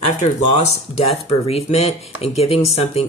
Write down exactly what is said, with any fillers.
After loss, death, bereavement, and giving something